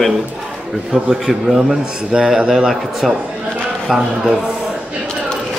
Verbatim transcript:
Republican Romans, are they, are they like a top band of